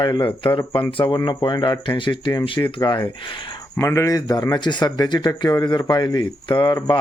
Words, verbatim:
पाहिलं तर पंचावन्न पॉईंट अठ्ठ्याऐंशी टी एम सी इतका आहे. मंडळी, धरणाची सध्याची टक्केवारी जर पाहिली तर